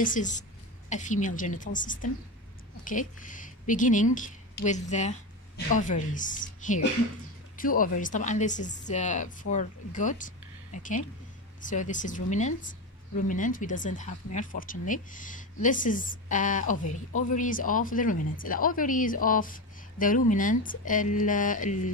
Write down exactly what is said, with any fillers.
This is a female genital system, okay, beginning with the ovaries here. Two ovaries. طبعا this is uh, for goat, okay. So this is ruminant. Ruminant. We doesn't have male, fortunately. This is uh, ovary. Ovaries of the ruminant. The ovaries of the ruminant.